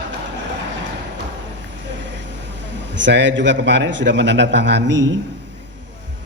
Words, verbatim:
Saya juga kemarin sudah menandatangani